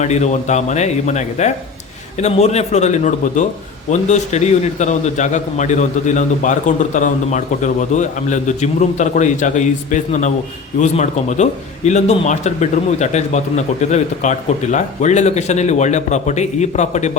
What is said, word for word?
ಮಾಡಿರುವಂತಹ ಮನೆ ಈ ಮನೆ ಆಗಿದೆ. ಇನ್ನು ಮೂರನೇ ಫ್ಲೋರಲ್ಲಿ ನೋಡ್ಬೋದು ಒಂದು ಸ್ಟಡಿ ಯೂನಿಟ್ ಥರ ಒಂದು ಜಾಗ ಮಾಡಿರುವಂಥದ್ದು, ಇಲ್ಲ ಒಂದು ಬಾರ್ ಕೌಂಟರ್ ಥರ ಒಂದು ಮಾಡ್ಕೊಟ್ಟಿರ್ಬೋದು. ಆಮೇಲೆ ಒಂದು ಜಿಮ್ ರೂಮ್ ಥರ ಕೂಡ ಈ ಜಾಗ ಈ ಸ್ಪೇಸ್ನ ನಾವು ಯೂಸ್ ಮಾಡ್ಕೊಬೋದು. ಇಲ್ಲೊಂದು ಮಾಸ್ಟರ್ ಬೆಡ್ರೂಮ್ ವಿತ್ ಅಟ್ಯಾಚ್ ಬಾತ್ರೂಮ್ನ ಕೊಟ್ಟಿದ್ರೆ ವಿತ್ ಕಾಟ್ ಕೊಟ್ಟಿಲ್ಲ. ಒಳ್ಳೆ ಲೊಕೇಶನಲ್ಲಿ ಒಳ್ಳೆ ಪ್ರಾಪರ್ಟಿ. ಈ ಪ್ರಾಪರ್ಟಿ